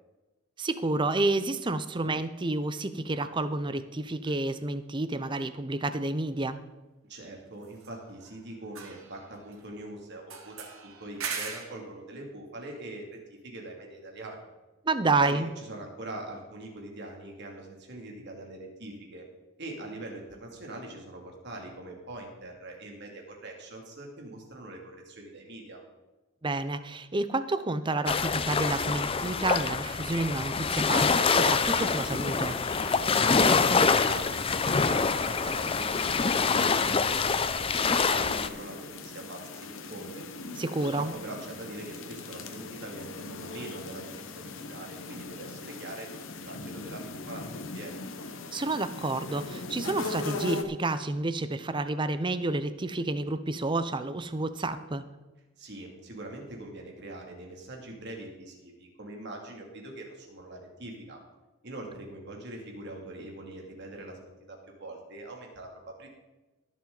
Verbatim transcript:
Sicuro, e esistono strumenti o siti che raccolgono rettifiche e smentite, magari pubblicate dai media? Certo, infatti siti come vacca punto news o votac punto it raccolgono delle bufale e rettifiche dai media italiani. Ma dai, Poi ci sono ancora alcuni quotidiani che hanno sezioni dedicate alle rettifiche e a livello internazionale ci sono portali come Pointer e Media Corrections che mostrano le correzioni dai media. bene. E quanto conta la rapidità della conoscenza nella diffusione di una notizia falsa, soprattutto sulla salute? Guarda, la rapidità conta soprattutto se si tratta di informazioni sensibili o notizie a basso scopo. Sicuro. Purtroppo però c'è da dire che spesso la salute viene meno nella notizia digitale, quindi deve essere chiara e risultare dove la bufala proviene. Sono d'accordo. Ci sono strategie efficaci invece per far arrivare meglio le rettifiche nei gruppi social o su WhatsApp? Sì, sicuramente conviene creare dei messaggi brevi e visivi, come immagini o video che riassumono la rettifica. Inoltre, coinvolgere figure autorevoli e ripetere la smentita più volte aumenta la probabilità